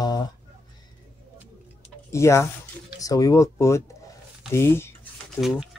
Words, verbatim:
uh, yeah, so we will put the two